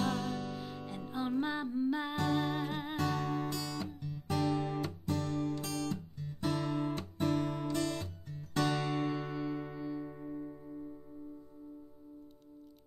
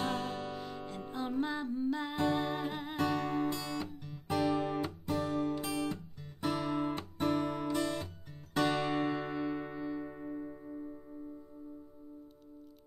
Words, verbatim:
and on my mind.